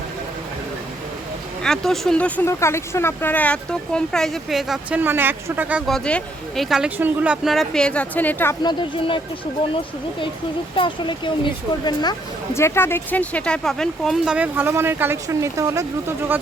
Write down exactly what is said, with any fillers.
এত সুন্দর সুন্দর কালেকশন আপনারা এত কম প্রাইসে পেয়ে যাচ্ছেন, মানে একশো টাকা গজে এই কালেকশনগুলো আপনারা পেয়ে যাচ্ছেন। এটা আপনাদের জন্য একটা সুবর্ণ সুযোগ, এই সুযোগটা আসলে কেউ মিস করবেন না। যেটা দেখছেন সেটাই পাবেন। কম দামে ভালো মানের কালেকশন নিতে হলে দ্রুত যোগাযোগ